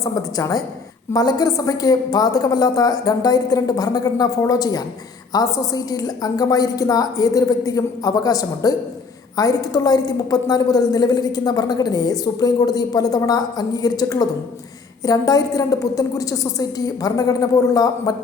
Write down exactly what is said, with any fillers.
സംബന്ധിച്ചാണ്. മലങ്കര സഭയ്ക്ക് ബാധകമല്ലാത്ത രണ്ടായിരത്തി രണ്ട് ഭരണഘടന ഫോളോ ചെയ്യാൻ ആ സൊസൈറ്റിയിൽ അംഗമായിരിക്കുന്ന ഏതൊരു വ്യക്തിക്കും അവകാശമുണ്ട്. ആയിരത്തി തൊള്ളായിരത്തി മുപ്പത്തിനാല് മുതൽ നിലവിലിരിക്കുന്ന ഭരണഘടനയെ സുപ്രീം കോടതി പലതവണ അംഗീകരിച്ചിട്ടുള്ളതും രണ്ടായിരത്തി രണ്ട് പുത്തൻകുരിശ് സൊസൈറ്റി ഭരണഘടന പോലുള്ള മറ്റ്